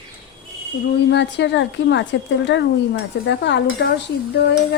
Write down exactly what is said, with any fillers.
রুই মাছের আর কি মাছের তেলটা রুই মাছের। দেখো আলুটাও সিদ্ধ হয়ে গেছে।